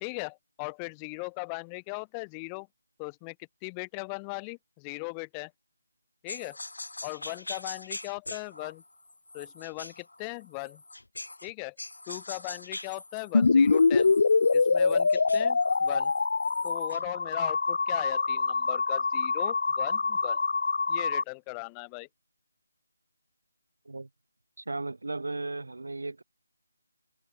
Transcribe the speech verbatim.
ठीक है। और फिर जीरो का बाइनरी क्या होता है, जीरो, तो उसमें कितनी बिट है, वन वाली, जीरो बिट है, ठीक है। और वन का बाइनरी क्या होता है, वन, तो इसमें वन कितने हैं, वन, ठीक है। टू का बाइनरी क्या होता है, वन जीरो टेन, इसमें वन कितने हैं, वन। तो ओवरऑल मेरा आउटपुट क्या आया, तीन नंबर का, जीरो वन वन, ये रिटर्न कराना है भाई। अच्छा, मतलब हमें ये